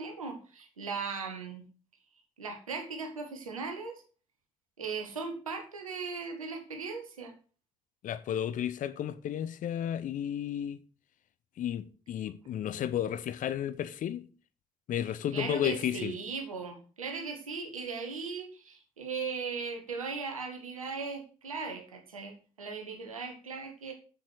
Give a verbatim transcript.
tenemos. La, las prácticas profesionales eh, son parte de, de la experiencia. Las puedo utilizar como experiencia y, y, y no sé, puedo reflejar en el perfil. Me resulta claro un poco que difícil. Sí, po. Claro que sí, y de ahí eh, te vaya a habilidades claves, ¿cachai? A las habilidades claves que